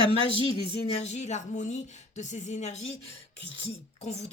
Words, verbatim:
la magie, les énergies, l'harmonie de ces énergies qui, qui, qu'on vous